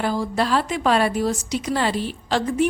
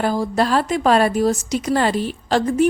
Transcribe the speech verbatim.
आहोत दहा ते बारा दिवस टिकणारी अगदी